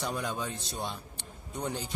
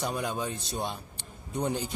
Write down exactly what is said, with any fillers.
samu labari cewa duk wanda yake